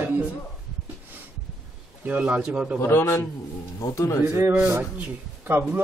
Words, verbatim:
यो लालची भावटा नतून हয়েছে